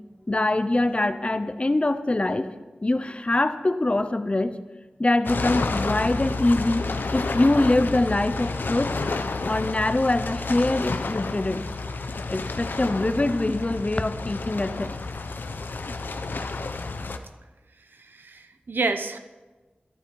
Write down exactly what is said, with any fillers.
The idea that at the end of the life you have to cross a bridge that becomes wide and easy if you lived a life of truth, or narrow as a hair if you didn't. It's such a vivid visual way of teaching ethics. Yes,